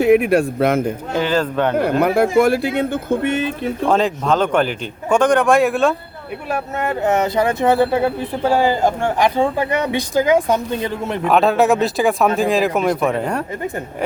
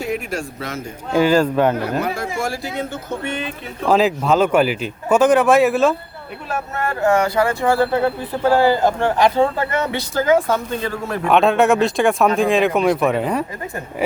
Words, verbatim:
Adidas ব্র্যান্ডের Adidas ব্র্যান্ডের মালটার কোয়ালিটি কিন্তু খুবই কিন্তু অনেক ভালো কোয়ালিটি। কত করে ভাই এগুলো? এগুলো আপনার সাড়ে ছ হাজার টাকার পিসে প্রায় আপনার আঠারো টাকা বিশ টাকা সামথিং এরকমের, আঠারো টাকা বিশ টাকা সামথিং এরকমই পড়ে। হ্যাঁ দেখছেন